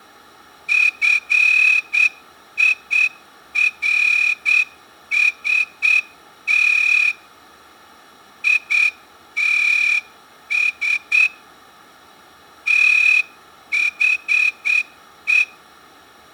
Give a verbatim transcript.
(no speech)